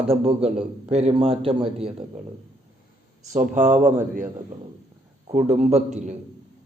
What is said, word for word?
അതബുകൾ, പെരുമാറ്റ മര്യാദകൾ, സ്വഭാവ മര്യാദകൾ കുടുംബത്തിൽ